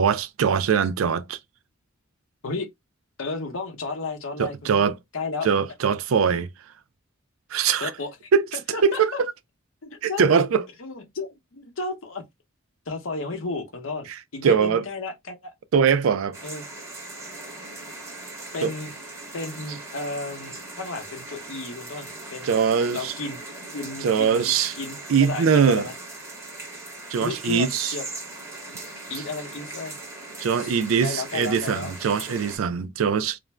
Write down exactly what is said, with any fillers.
จอร์จจอร์จแล้วกันจอร์จเฮ้ยเออถูกต้องจอร์จอะไรจอร์จจอะไรคุณจอร์จใกล้แล้วจอร์จจอร์จฟอยด์เออโปะจอร์จจอร์จฟอยจอร์จฟอยยังไม่ถูกคุณต้นอีกจนิดอนึงร์จใกล้ละใกล้ละตัวเอฟเหรอครับเออเป็นเป็นเอ่อข้างหลังเป็นตัวอีคุณต้นเป็นจอร์เราจกินกินจอกินร์จกินอีภาทษษาอังเนกฤษออะไรร์นะจอร์จอีทเกือบอีทอะไรอีทอะไรจอร์จอีดิใกล้สแล้วใกล้เอแล้วใกล้ดิสันแล้วจอร์จเอดิสันจอร์จ